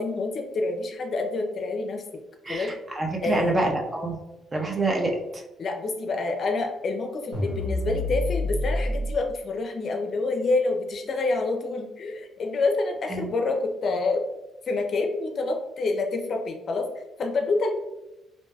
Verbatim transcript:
أيوه، أنتِ ما بترعبيش حد قد ما بترعبي نفسِك، تمام؟ على فكرة أنا آآ باقلق آه، أنا باحس إن أنا قلقت. لأ بُصّي بقى، أنا الموقف اللي بالنسبة لي تافه، بس أنا الحاجات دي بقى بتفرّحني أوي، اللي هو ياه لو بتشتغلي على طول. إن مثلًا آخر إمم. مرّة كنت في مكان وطلبت لاتيه فرابيه خلاص، فالبنوتة